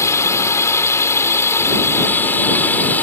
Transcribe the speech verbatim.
(no speech)